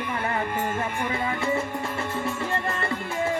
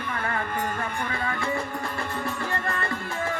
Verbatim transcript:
मला तुळजापूरला